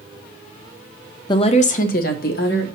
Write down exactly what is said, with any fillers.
The letters hinted at the utter